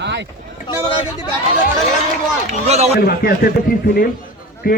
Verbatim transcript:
बाकी असते तो सुनील